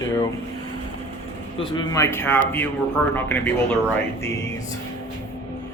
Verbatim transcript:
This will be my cab view. We're probably not going to be able to ride these.